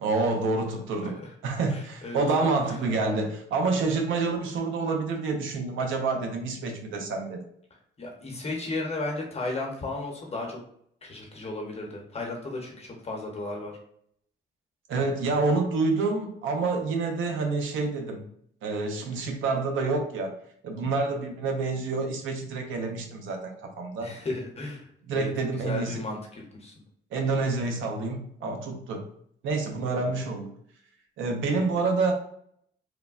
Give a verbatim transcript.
Oo, doğru tutturduk. O daha Evet. mantıklı geldi. Ama şaşırtmacalı bir soru da olabilir diye düşündüm. Acaba dedim İsveç mi desem dedim. Ya İsveç yerine bence Tayland falan olsa daha çok şaşırtıcı olabilirdi. Tayland'da da çünkü çok fazla adalar var. Evet ya, onu duydum ama yine de hani şey dedim. E, şimdi şıklarda da yok ya. E, bunlar da birbirine benziyor. İsveç'i direkt elemiştim zaten kafamda. Direkt Evet, dedim en güzel bir iyisi mantık yürütmüşsün. Endonezya'yı sallayayım ama tuttu. Neyse, bunu öğrenmiş olduk. E, benim bu arada